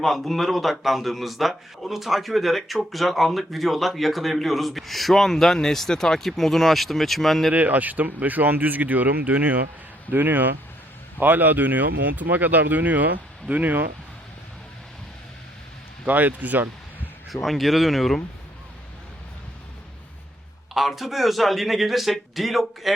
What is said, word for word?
Bunlara odaklandığımızda onu takip ederek çok güzel anlık videolar yakalayabiliyoruz. Şu anda Nesne takip modunu açtım ve çimenleri açtım ve şu an düz gidiyorum. Dönüyor, dönüyor. Hala dönüyor. Montuma kadar dönüyor, dönüyor. Gayet güzel. Şu an geri dönüyorum. Artı bir özelliğine gelirsek D-Lock